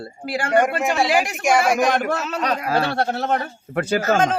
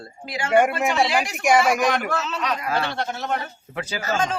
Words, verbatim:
ఇప్పుడు చెప్పాను